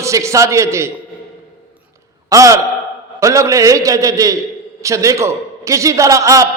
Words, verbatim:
शिक्षा दिए थे और उन लोग यही कहते थे, अच्छा देखो किसी तरह आप